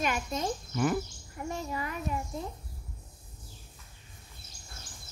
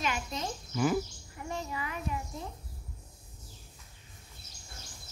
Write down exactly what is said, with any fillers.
जाते हैं हमें गाँव जाते हैं।